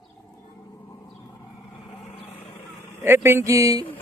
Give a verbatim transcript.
ए Pinky